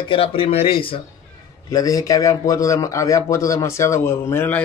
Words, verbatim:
que era primeriza, le dije que habían puesto, de, había puesto demasiado huevo. Miren la